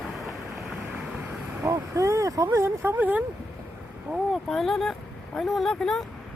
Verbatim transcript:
โอเคเขาไม่เห็นเขาไม่เห็นโอ้ไปแล้วเนี่ยไปนู่นแล้วพี่น้อง